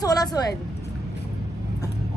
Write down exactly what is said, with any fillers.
सोलह सौ है।